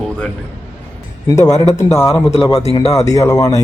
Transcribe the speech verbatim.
போகுதுன்னு. இந்த வருடத்தின் ஆரம்பத்தில் பார்த்தீங்கன்னா அதிக அளவான